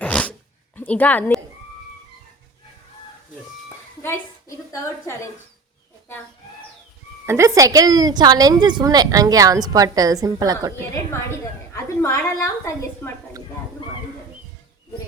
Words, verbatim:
ఇక అన్ని గైస్ ಇದು ಥರ್ಡ್ ಚಾಲೆಂಜ್ ಅಂದ್ರೆ ಸೆಕೆಂಡ್ ಚಾಲೆಂಜ್ ಸುಮ್ಮನೆ ಹಂಗೆ ಆನ್ ಸ್ಪಾಟ್ ಸಿಂಪಲ್ ಆಗಿ ಕೊಟ್ಟು ಎರಡು ಮಾಡಿದ್ದಾರೆ ಅದನ್ನ ಮಾಡಲ್ಲ ಅಂತ ಗೆಸ್ ಮಾಡ್ಕೊಂಡಿದ್ದೆ ಅದು ಮಾಡಿದ್ದಾರೆ